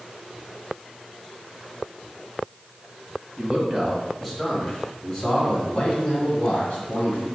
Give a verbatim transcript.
He looked out, astonished, and saw that the lightning handled blocks twenty feet